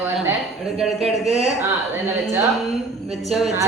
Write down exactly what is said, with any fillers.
എടുക്ക എടുക്ക എടുക്ക് വെച്ചോ വെച്ചോ